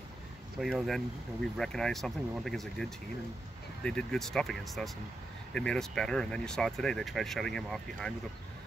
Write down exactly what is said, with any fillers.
But, you know, then you know, we recognized something. We went against a good team, and they did good stuff against us, and it made us better. And then you saw it today. They tried shutting him off behind with a